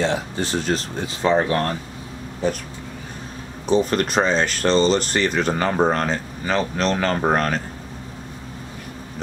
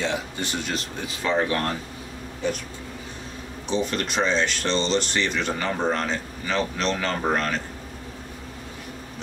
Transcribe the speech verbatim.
Yeah, this is just, it's far gone. Let's go for the trash. So let's see if there's a number on it. Nope, no number on it.